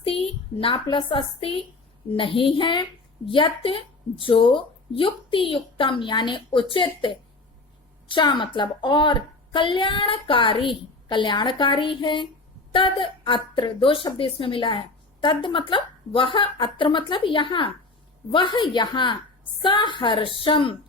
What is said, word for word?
अस्ति, ना प्लस अस्ति नहीं है। यत जो युक्ति युक्तम यानी उचित, चा मतलब और, कल्याणकारी कल्याणकारी है। तद अत्र, दो शब्द इसमें मिला है। तद मतलब वह, अत्र मतलब यहाँ, वह यहाँ, सहर्षम